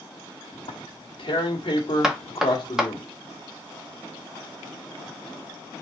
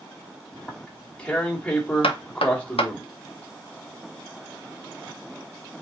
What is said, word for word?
Carrying paper across the room.